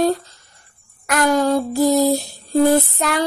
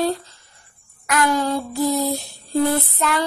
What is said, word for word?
ang ginisang